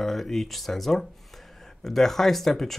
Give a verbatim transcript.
uh, each sensor. The highest temperature